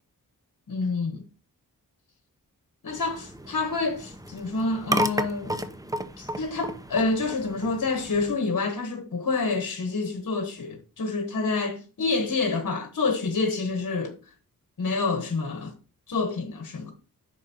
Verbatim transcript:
嗯，那像他会怎么说呢？嗯，他他呃，就是怎么说，在学术以外，他是不会实际去作曲，就是他在业界的话，作曲界其实是没有什么作品的，是吗？